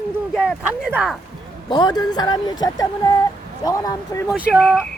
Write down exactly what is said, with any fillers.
천국에 갑니다. 모든 사람이 죄 때문에 영원한 불못이여